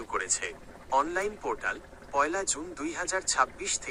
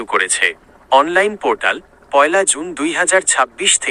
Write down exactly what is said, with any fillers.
করেছে। Online portal পয়লা June দুই হাজার ছাব্বিশ থেকে